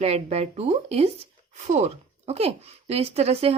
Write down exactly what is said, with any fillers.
multiplied by to is four. Okay okay? तो इस तरह से